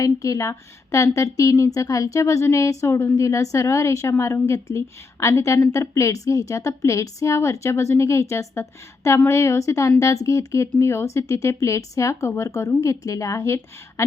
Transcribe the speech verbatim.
Join केला. त्यानंतर तीन इंच खालच्या बाजूने सोडून दिलं, सरळ रेषा मारून घेतली आणि त्यानंतर प्लेट्स घ्यायच्या. आता प्लेट्स ह्या वरच्या बाजूने घ्यायच्या असतात, त्यामुळे व्यवस्थित अंदाज घेत घेत मी व्यवस्थित तिथे प्लेट्स ह्या कवर करून घेतलेल्या आहेत. आणि